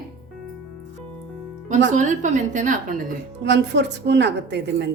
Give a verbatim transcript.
ಒಂದು ಸ್ವಲ್ಪ ಮೆಂತ್ಯನ ಹಾಕೊಂಡಿದ್ದೀವಿ. ಒಂದು ಫೋರ್ತ್ ಸ್ಪೂನ್ ಆಗುತ್ತೆ ಇದು ಮೆಂತ್ಯ.